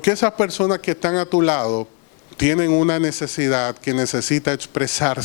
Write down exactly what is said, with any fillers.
Que esas personas que están a tu lado tienen una necesidad que necesita expresarse.